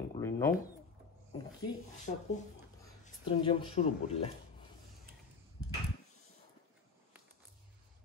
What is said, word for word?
nou. Ok, și acum strângem șuruburile.